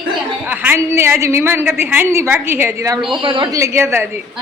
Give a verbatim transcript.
હાંજ ની હજી મહેમાન કરતી હાંજ ની બાકી છે હજી આપણે બપોર હોટલે ગયા હતા હજી